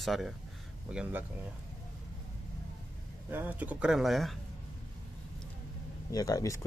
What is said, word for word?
besar ya bagian belakangnya. Ya cukup keren lah ya. Ya kayak biskuit.